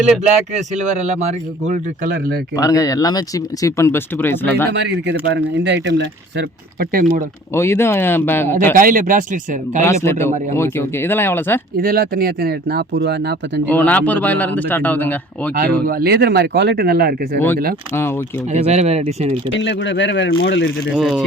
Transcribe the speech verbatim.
இதுல Black silver எல்லாம் மாதிரி கோல்ட் கலர்ல இருக்கு பாருங்க எல்லாமே சீப் அண்ட் பெஸ்ட் பிரைஸ்ல தான் இந்த மாதிரி இருக்குது பாருங்க இந்த ஐட்டம்ல சார் பட்டை மாடல் ஓ இது அது கையில பிராஸ்லெட் சார் கையில போடுற மாதிரி ஓகே ஓகே இதெல்லாம் எவ்வளவு சார் இதெல்லாம் தனியா தனியா நாற்பது ரூபாய் நாற்பத்தஞ்சு ஓ நாற்பது ரூபாயில இருந்து ஸ்டார்ட் ஆகுதுங்க ஓகே லெதர் மாதிரி குவாலிட்டி நல்லா இருக்கு சார் இதெல்லாம் ஆ ஓகே ஓகே வேற வேற டிசைன் இருக்கு இதுல கூட வேற வேற மாடல் இருக்குது